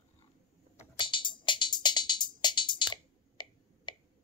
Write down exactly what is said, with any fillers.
(no speech)